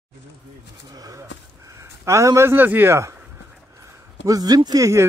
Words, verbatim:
Ach, was ist denn das hier? Wo sind wir hier?